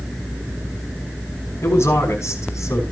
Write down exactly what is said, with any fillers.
It was August, so